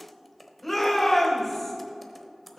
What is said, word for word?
(no speech)